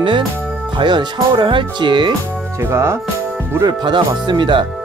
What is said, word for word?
는 과연 샤워를 할지 제가 물을 받아 봤습니다.